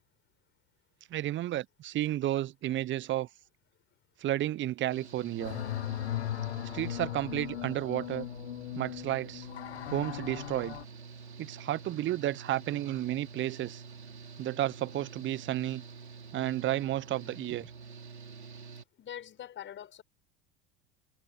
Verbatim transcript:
I remember seeing those images of flooding in California. Streets are completely underwater, mudslides, homes destroyed. It's hard to believe that's happening in many places that are supposed to be sunny and dry most of the year. That's the paradox